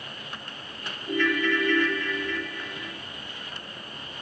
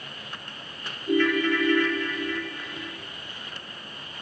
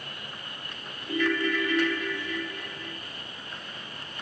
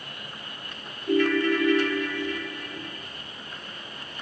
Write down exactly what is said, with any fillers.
(no speech)